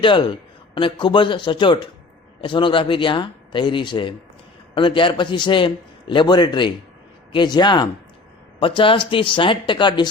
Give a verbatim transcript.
અને ખૂબ જ સચોટ એ સોનોગ્રાફી ત્યાં થઈ રહી છે. અને ત્યાર પછી છે લેબોરેટરી કે જ્યાં પચાસથી સાઠ ટકા